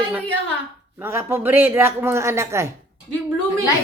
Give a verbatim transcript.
Mga pobre, dala ko mga anak ay. Di blooming.